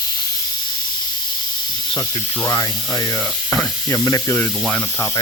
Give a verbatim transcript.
sucked it dry. I uh, you know, manipulated the line up top.